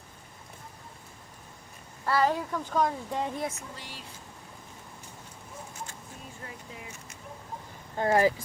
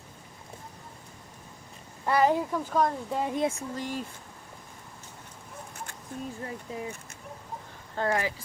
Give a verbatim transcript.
Uh, here comes Connor's dad. He has to leave. He's right there. Alright.